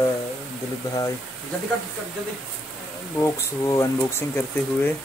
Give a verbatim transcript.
दिलीप भाई जल्दी कर जल्दी बॉक्स वो अनबॉक्सिंग करते हुए